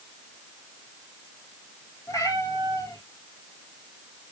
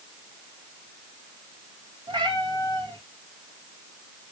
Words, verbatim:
(no speech)